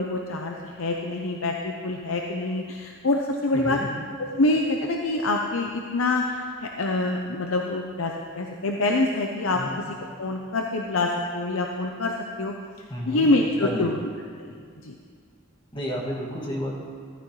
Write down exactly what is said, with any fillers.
वो चार्ज है कि नहीं, बैटरी फुल है कि नहीं और सबसे बड़ी बात उसमें कहते हैं ना कि आपकी इतना है अ, मतलब वो क्या स कह सकते हैं बैलेंस है कि आप किसी को फ़ोन करके बुला सकते हो या फ़ोन कर सकते हो, हुँ, ये हुँ। मेक श्योर हाँ जी। ज़रूर करना चाहिए। जी। नहीं, आपने बिल्कुल सही बात